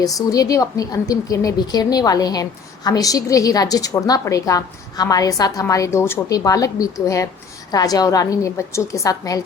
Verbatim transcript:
सूर्यदेव अपनी अंतिम किरणें बिखेरने वाले हैं। हमें शीघ्र ही राज्य छोड़ना पड़ेगा। हमारे साथ हमारे दो छोटे बालक भी तो है। राजा और रानी ने बच्चों के साथ महल